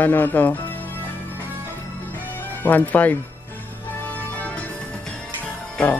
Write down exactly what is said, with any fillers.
Ano to? one point five. To.